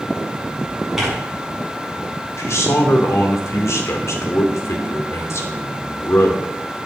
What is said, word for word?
She sauntered on a few steps toward the figure advancing on the road.